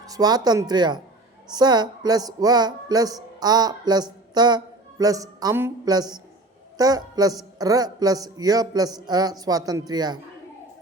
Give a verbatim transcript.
ಸ್ವಾತಂತ್ರ್ಯ. ಸ ಪ್ಲಸ್ ವ ಪ್ಲಸ್ ಆ ಪ್ಲಸ್ ತ ಪ್ಲಸ್ ಅಂ ಪ್ಲಸ್ ತ ಪ್ಲಸ್ ರ ಪ್ಲಸ್ ಯ ಪ್ಲಸ್ ಅ ಸ್ವಾತಂತ್ರ್ಯ.